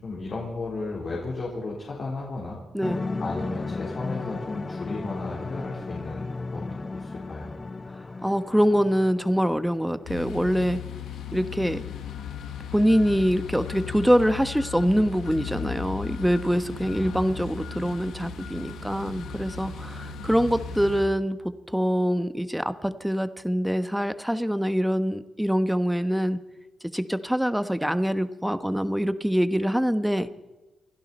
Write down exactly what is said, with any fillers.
좀 이런 거를 외부적으로 차단하거나 네. 아니면 제 선에서 좀 줄이거나 해결할 수 있는 방법이 있을까요? 아 그런 거는 정말 어려운 것 같아요. 원래 이렇게 본인이 이렇게 어떻게 조절을 하실 수 없는 부분이잖아요. 이 외부에서 그냥 일방적으로 들어오는 자극이니까. 그래서 그런 것들은 보통 이제 아파트 같은 데 살 사시거나 이런 이런 경우에는 이제 직접 찾아가서 양해를 구하거나 뭐 이렇게 얘기를 하는데